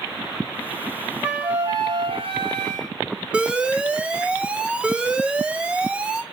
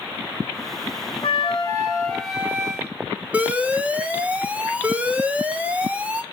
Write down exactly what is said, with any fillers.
(no speech)